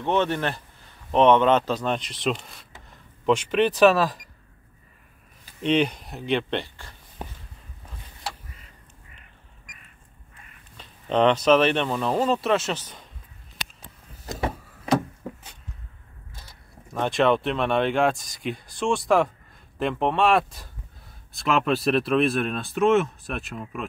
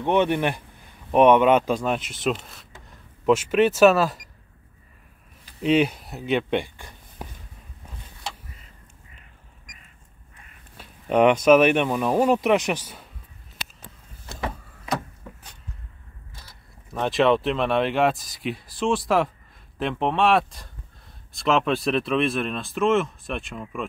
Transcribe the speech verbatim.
godine. Ova vrata znači su pošpricana i gepek. Sada idemo na unutrašnjost. Znači auto ima navigacijski sustav, tempomat, sklapaju se retrovizori na struju, sad ćemo proći